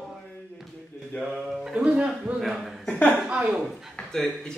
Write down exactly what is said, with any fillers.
有没有这样？有没有这样？哎呦，对，以前。